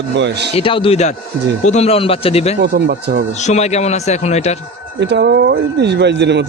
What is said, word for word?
বয়স, এটাও দুই দাঁত। প্রথম রাউন্ড বাচ্চা দিবে, প্রথম বাচ্চা হবে। সময় কেমন আছে এখন এটার? এটারও বিশ বাইশ দিনের মতো।